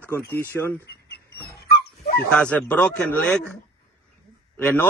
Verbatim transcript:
condition. He has a broken leg and